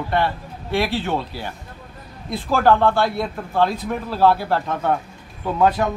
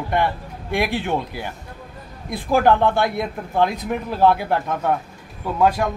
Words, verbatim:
एक ही जोत के है। इसको डाला था, ये तरतालीस मिनट लगा के बैठा था। तो माशाल्लाह